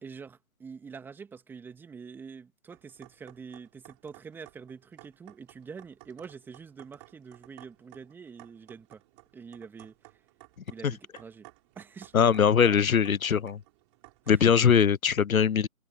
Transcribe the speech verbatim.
Et genre, il, il a ragé parce qu'il a dit, mais toi, t'essaies de faire des, t'essaies de t'entraîner à faire des trucs et tout, et tu gagnes. Et moi, j'essaie juste de marquer, de jouer pour gagner, et je gagne pas. Et il avait, il avait ragé. Ah, mais en vrai, le jeu, il est dur. Hein. Mais bien joué, tu l'as bien humilié.